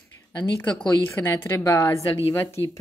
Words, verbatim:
Nikako ih ne treba zalivati